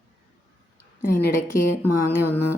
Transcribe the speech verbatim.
അതിനിടയ്ക്ക് മാങ്ങ ഒന്ന്